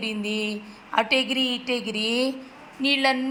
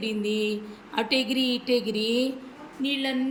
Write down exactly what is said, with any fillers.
పడింది. అటెగిరి ఇటెగిరి నీళ్ళన్నీ